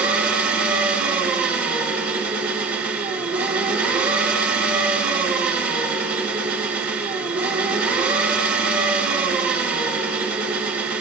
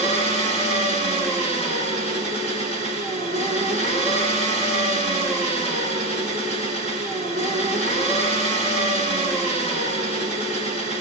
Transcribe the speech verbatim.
(no speech)